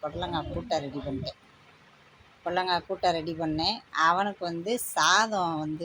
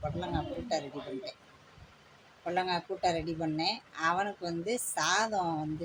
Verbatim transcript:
புடலங்காய் கூட்டை ரெடி பண்ணிட்டேன் புடலங்காய் கூட்டை ரெடி பண்ணேன். அவனுக்கு வந்து சாதம் வந்து